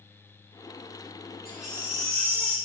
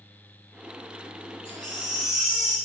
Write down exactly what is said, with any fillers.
(no speech)